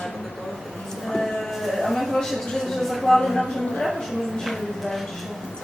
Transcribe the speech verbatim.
А ми гроші вже заклали, нам вже не треба, що ми нічого не віддаємо?